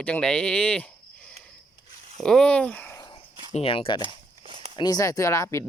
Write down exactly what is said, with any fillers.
จังไดโอ้ยยังก็ได้อันนี้ใส่เสื้อลาปิด